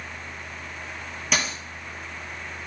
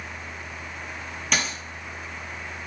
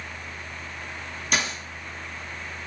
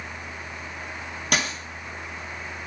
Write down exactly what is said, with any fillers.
(no speech)